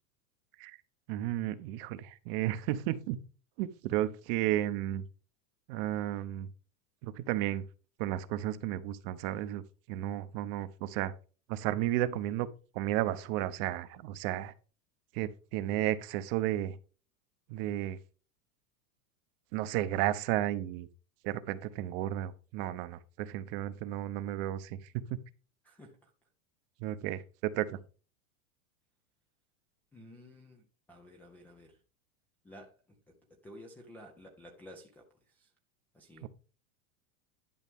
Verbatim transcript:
Mm, híjole. eh, creo que, mm, am, creo que también con las cosas que me gustan, ¿sabes? Que no, no, no, o sea, pasar mi vida comiendo comida basura, o sea, o sea, que tiene exceso de, de, no sé, grasa y de repente te engorda. No, no, no, definitivamente no, no me veo así. Ok, te toca. Mm, a ver, a ver, a ver. La, te voy a hacer la, la, la clásica, pues. Así,